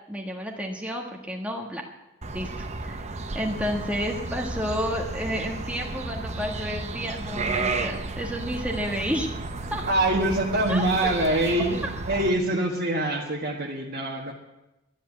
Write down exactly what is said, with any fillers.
me llama la atención, ¿por qué no? Bla, listo. Entonces pasó eh, un tiempo, cuando pasó el día, no, marica, eso ni se le veía. Ay, no sea tan mala, ey. Ey, eso no se hace, Caterina, no, no.